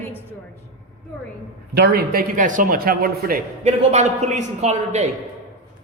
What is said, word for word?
Thanks, George. Doreen. Doreen, thank you guys so much. Have a wonderful day. I'm going to go by the police and call it a day.